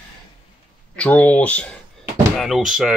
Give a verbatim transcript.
drawers, and also